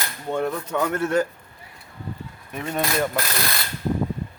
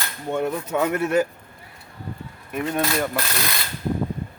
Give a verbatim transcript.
Bu arada tamiri de evin önünde yapmaktayız.